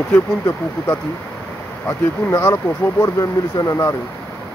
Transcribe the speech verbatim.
ke kunte puputati ake kunna ala ko fo bor ven milisena nari